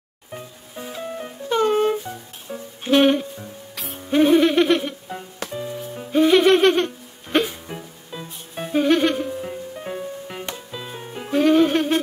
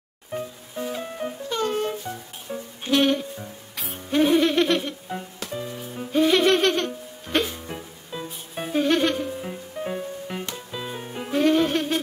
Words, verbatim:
(no speech)